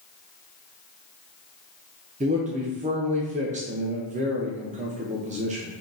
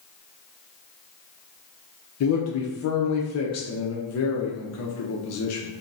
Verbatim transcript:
He looked to be firmly fixed and in a very uncomfortable position.